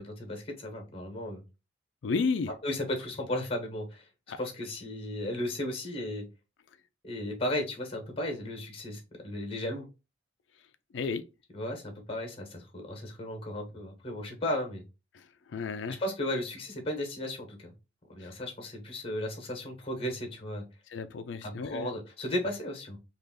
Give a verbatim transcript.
Dans tes baskets, ça va, normalement, heu Oui! après oui, ça peut être frustrant pour la femme, mais bon, je Ah pense que si elle le sait aussi et et pareil, tu vois, c'est un peu pareil, le succès, c'est les les jaloux. Eh oui. Tu vois, c'est un peu pareil, ça ça se re ça se rejoint encore un peu. Après bon, je sais pas, hein, mais Hein, je hein. pense que ouais, le succès, c'est pas une destination en tout cas. Pour revenir à ça, je pense c'est plus, heu, la sensation de progresser, tu vois? C'est la progression, ouais, ouais. Apprendre, se dépasser aussi, hein.